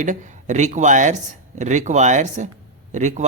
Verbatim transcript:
requires requires requires